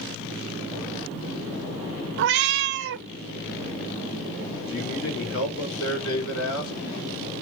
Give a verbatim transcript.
Do you need any help up there, David asked?